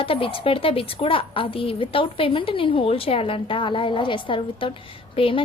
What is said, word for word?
తర్వాత బిట్స్ పెడితే బిట్స్ కూడా అది వితౌట్ పేమెంట్ నేను హోల్డ్ చేయాలంట. అలా ఎలా చేస్తారు? Without payment